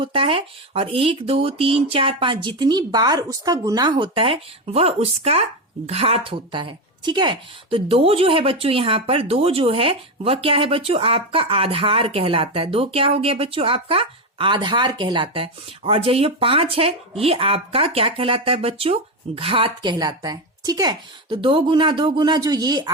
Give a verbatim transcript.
होता है और एक दो तीन चार पांच जितनी बार उसका गुना होता है वह उसका घात होता है। ठीक है, तो दो जो है बच्चों यहाँ पर दो जो है वह क्या है बच्चों आपका आधार कहलाता है। दो क्या हो गया बच्चों आपका आधार कहलाता है और जो ये पांच है ये आपका क्या कहलाता है बच्चों घात कहलाता है। ठीक है, तो दो गुना दो गुना जो ये